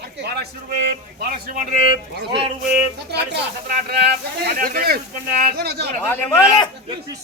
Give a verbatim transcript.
बाराशे रुपये बाराशे पंधरा सोळा रुपये सतरा अठरा पन्नास एकतीस